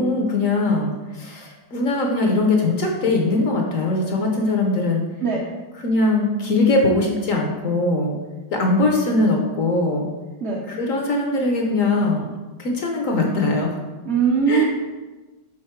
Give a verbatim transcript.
어 그냥 문화가 그냥 이런 게 정착돼 있는 것 같아요. 그래서 저 같은 사람들은 네. 그냥 길게 보고 싶지 않고 그 안 볼 수는 없고 네. 그런 사람들에게 그냥 괜찮은 것 같아요. 음.